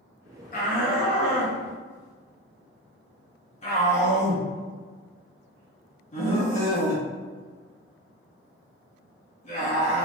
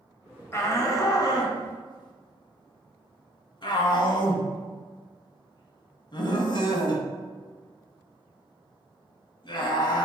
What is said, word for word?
(no speech)